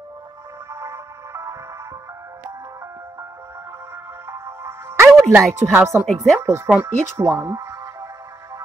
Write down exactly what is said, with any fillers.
I would like to have some examples from each one.